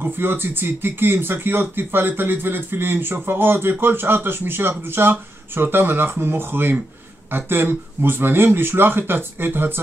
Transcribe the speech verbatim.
גופיות ציצית, תיקים, שקיות כתיפה לטלית ולתפילין, שופרות וכל שאר תשמישי הקדושה שאותם אנחנו מוכרים. אתם מוזמנים לשלוח את הצ... את הצ...